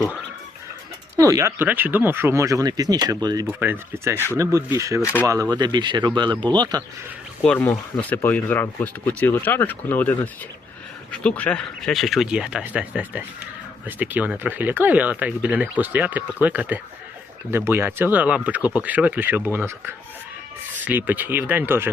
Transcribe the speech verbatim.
О. Ну, я, до речі, думав, що може вони пізніше будуть, бо в принципі це, що вони будуть більше випивали води, більше робили болота. Корму насипав їм зранку ось таку цілу чарочку на одинадцять штук, ще, ще чуть-чуть є. Тась, тась, тась, тась. Ось такі вони трохи лякливі, але так біля них постояти, покликати, то не бояться. Лампочку поки що виключив, бо вона так сліпить. І вдень теж